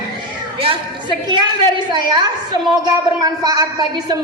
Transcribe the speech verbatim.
Ya, sekian dari saya. Semoga bermanfaat bagi semua.